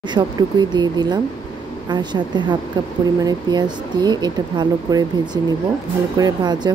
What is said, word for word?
সবটুকুই দিয়ে দিলাম আর সাথে হাফ কাপ পরিমাণে পেঁয়াজ দিয়ে এটা ভালো করে ভেজে নিব। ভালো করে ভাজা